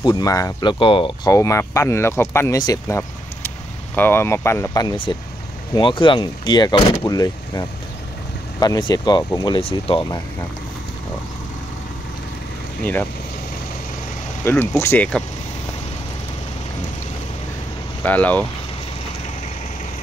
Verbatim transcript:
ปุ่นมาแล้วก็เขามาปั้นแล้วเขาปั้นไม่เสร็จนะครับเขาเอามาปั้นแล้วปั้นไม่เสร็จหัวเครื่องเกียร์เก่าญี่ปุ่นเลยนะครับปั้นไม่เสร็จก็ผมก็เลยซื้อต่อมานะครับนี่นะครับเป็นรุ่นปุ๊กเสกครับปลาเรา